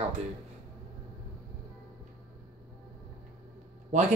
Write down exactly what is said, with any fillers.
Copy.